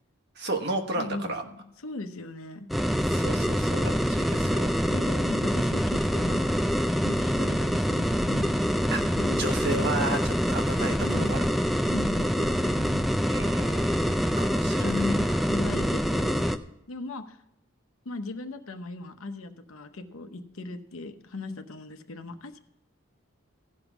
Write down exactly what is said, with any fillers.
そう、ノープランだかうん。ら。そうですよね。女性はちょっと危ないかも。かもしれね危ないですよね。でもまあ、まあ自分だったらまあ今アジアとか結構行ってるって話したと思うんですけど、まあアジ